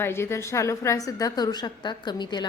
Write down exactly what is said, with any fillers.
पाहिजे तर shallow fry सुद्धा करू शकता कमी तेला